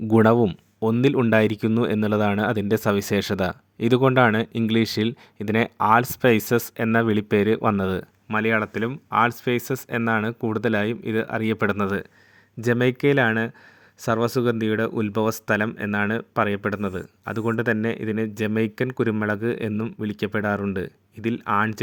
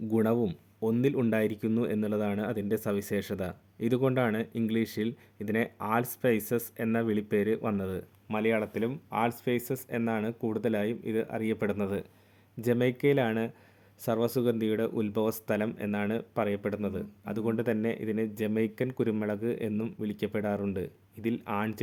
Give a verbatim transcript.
ഗുണവും ഒന്നിൽ ഉണ്ടായിരിക്കുന്നു എന്നുള്ളതാണ് അതിൻ്റെ സവിശേഷത. ഇതുകൊണ്ടാണ് ഇംഗ്ലീഷിൽ ഇതിനെ ആൾസ്പൈസസ് എന്ന വിളിപ്പേര് വന്നത്. മലയാളത്തിലും ആൾസ്പൈസസ് എന്നാണ് കൂടുതലായും ഇത് അറിയപ്പെടുന്നത്. ജമൈക്കയിലാണ് സർവ്വസുഗന്ധിയുടെ ഉത്ഭവസ്ഥലം എന്നാണ് പറയപ്പെടുന്നത്. അതുകൊണ്ട് തന്നെ ഇതിന് ജമൈക്കൻ കുരുമുളക് എന്നും വിളിക്കപ്പെടാറുണ്ട്. ഇതിൽ ആൺ